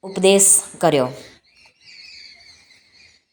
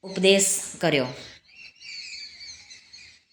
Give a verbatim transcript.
ઉપદેશ કર્યો.